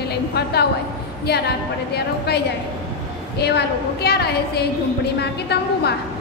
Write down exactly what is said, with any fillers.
લઈને ફરતા હોય, જ્યાં રાત પડે ત્યાં રોકાઈ જાય એવા લોકો ક્યાં રહે છે? ઝૂંપડીમાં કે તંબુમાં?